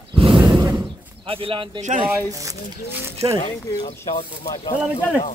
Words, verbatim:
Happy landing, guys. Thank you. I'm shouting for my guys.